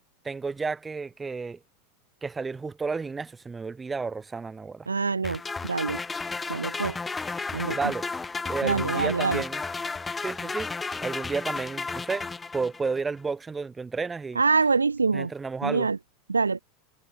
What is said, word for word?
Tengo ya que, que, que salir justo ahora al gimnasio. Se me había olvidado, Rosana Naguará. Ah, no, dale, dale pues. Dale. Eh, algún día también. Sí, sí, sí. Algún día también, no sé, puedo, puedo ir al box en donde tú entrenas y Ah, buenísimo, entrenamos algo. genial, dale.